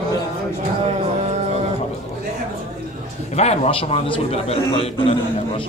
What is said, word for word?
If I had Rashomon, this would have been a better play, but I didn't have Rashomon.